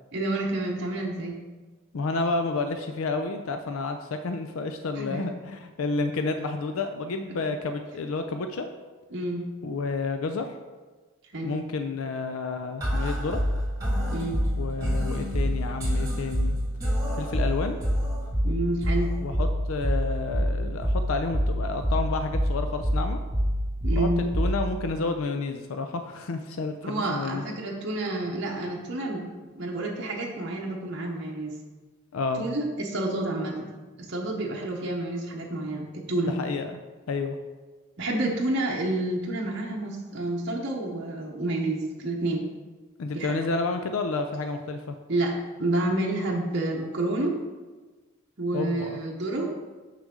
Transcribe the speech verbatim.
ايه ده؟ ولا كمان بتعملها ازاي؟ ما هو انا بقى ما بقلبش فيها قوي، انت عارف انا قاعد في سكن فقشطه ال- الامكانيات محدوده. بجيب كابوتش اللي هو كابوتشا امم. وجزر. حلو. ممكن آه، اسمه ايه الذره. امم. و... وايه تاني يا عم، ايه تاني؟ فلفل الوان. امم. حلو. واحط آه، لا، احط عليهم الت- اقطعهم بقى حاجات صغيره خالص ناعمه. واحط امم. التونه، وممكن ازود مايونيز صراحه عشان ما هو بتحبش على المايونيز. فكرة التونة، لا أنا التونة، ما أنا بقولك في حاجات معينة باكل معاها مايونيز. التونة، اه، السلطات عامة، السلطات بيبقى حلو فيها مايونيز في حاجات معينة. ده التونة حقيقه. ايوه. بحب التونة، التونة معاها مس- مستردة و- ومايونيز الاتنين. انت بتعملي زي انا بعمل كده ولا في حاجه مختلفه؟ لا، بعملها بمكرونة هوبا. وذرة